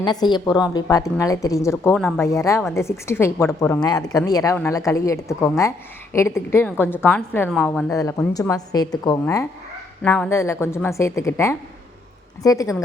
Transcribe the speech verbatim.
என்ன செய்ய போகிறோம் அப்படி பார்த்திங்கனாலே தெரிஞ்சிருக்கும். நம்ம எறா வந்து சிக்ஸ்டி ஃபைவ் போட போகிறோங்க. அதுக்கு வந்து எறாவை நல்லா கழுவி எடுத்துக்கோங்க. எடுத்துக்கிட்டு கொஞ்சம் கார்ன்ஃப்ளவர் மாவு வந்து அதில் கொஞ்சமாக சேர்த்துக்கோங்க. நான் வந்து அதில் கொஞ்சமாக சேர்த்துக்கிட்டேன். சேர்த்துக்கிறதுக்கு